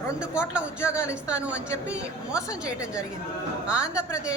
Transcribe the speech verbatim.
రెండు కోట్ల ఉద్యోగాలు ఇస్తాను అని చెప్పి మోసం చేయడం జరిగింది. ఆంధ్రప్రదేశ్